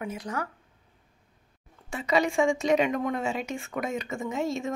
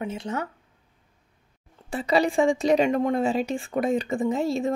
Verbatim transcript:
பண்ணிடலாம். தக்காளி சாதத்துலேயே ரெண்டு மூணு வெரைட்டிஸ் கூட இருக்குதுங்க. இது